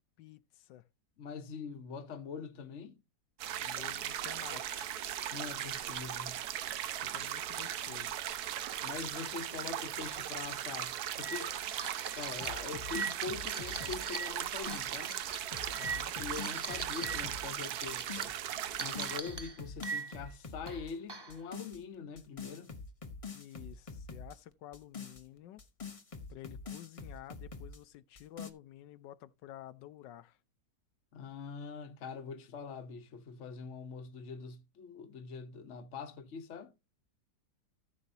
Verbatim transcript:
Pizza. Mas e bota molho também? Molho de tomate. Não é possível. Fica muito gostoso. Mas vocês colocam o peixe pra assar. Porque, ó, eu fiz pouco tempo que eu cheguei no país, tá? E eu não sabia como fazer peixe. Mas agora eu vi que você tem que assar ele com alumínio, né? Primeiro. Isso, você assa com alumínio pra ele cozinhar. Depois você tira o alumínio e bota pra dourar. Ah, cara, eu vou te falar, bicho. Eu fui fazer um almoço do dia dos, do, do dia da- na Páscoa aqui, sabe?